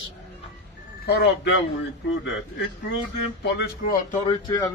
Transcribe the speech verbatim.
Four of them were included, including Police Crew Authority and